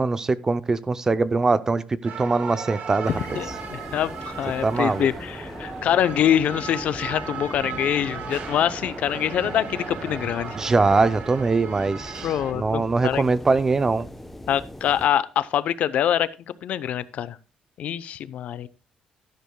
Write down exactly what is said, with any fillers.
Eu não sei como que eles conseguem abrir um latão de pitu e tomar numa sentada, rapaz. Rapaz, tá maluco. Caranguejo, eu não sei se você já tomou caranguejo. Já tomou assim, caranguejo era daqui de Campina Grande. Já, já tomei, mas Pronto, não, não recomendo pra ninguém não. A, a, a fábrica dela era aqui em Campina Grande, cara. Ixi, Mari.